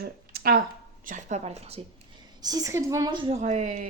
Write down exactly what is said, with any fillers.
Ah, j'arrive pas à parler français. S'il serait devant moi, je l'aurais